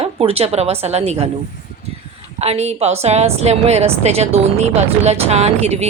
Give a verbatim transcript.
पुढच्या प्रवासाला निघालो. आणि पावसाळा असल्यामुळे रस्त्याच्या दोन्ही बाजूला छान हिरवी